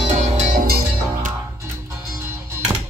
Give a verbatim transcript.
(no speech)